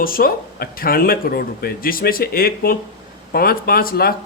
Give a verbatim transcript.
दो सौ अट्ठानवे करोड़ रुपए, जिसमें से एक पॉइंट पाँच पाँच लाख